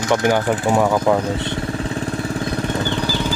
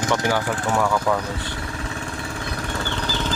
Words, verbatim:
pabinasag ko mga ka-farmers.